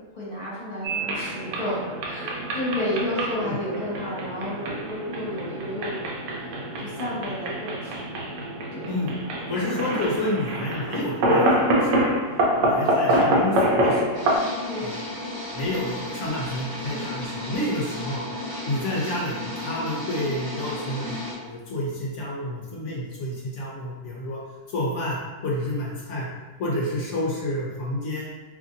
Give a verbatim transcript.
回答出来可能十个，就每一个做完有问号，然后会会有一个第三个的过程。嗯，我是说就是说你还没有这个东西，还在上中学的时候，没有上大学，没有上大学，那个时候你在家里，他们会要求你做一些家务，分配你做一些家务，比如说做饭，或者是买菜，或者是收拾房间。